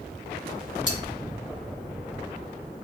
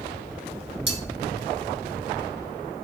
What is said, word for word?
(no speech)